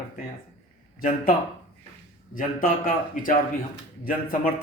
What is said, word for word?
करते हैं। जनता जनता का विचार भी हम जन समर्थ